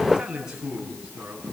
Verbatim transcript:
Stanley School,